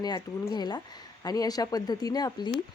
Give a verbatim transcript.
आटवून घ्यायला आणि अशा पद्धतीने आपली